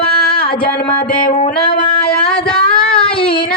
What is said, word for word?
जन्म देऊन वाया जाईन